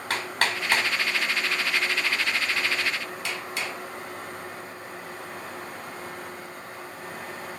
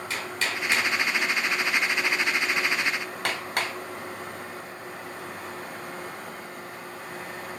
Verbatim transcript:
(no speech)